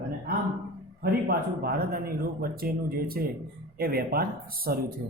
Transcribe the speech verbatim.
અને આમ ફરી પાછું ભારત અને યુરોપ વચ્ચેનું જે છે એ વેપાર શરૂ થયો।